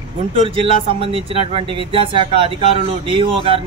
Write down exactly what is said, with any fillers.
గుంటూరు జిల్లా సంబంధించినటువంటి విద్యాశాఖ అధికారులు డిఇఓ గారిని